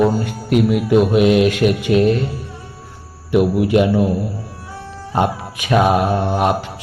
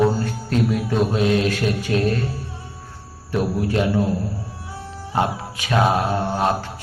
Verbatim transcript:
স্তিমিত হয়ে এসেছে, তবু যেন আবছা আবছা